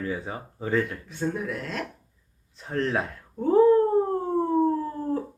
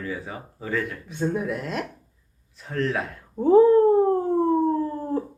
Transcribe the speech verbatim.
위해서 노래를. 무슨 노래? 설날. 오.